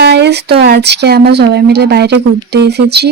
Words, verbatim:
Guys, তো আজকে আমরা সবাই মিলে বাইরে ঘুরতে এসেছি।